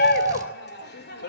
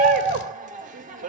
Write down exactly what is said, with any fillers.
(no speech)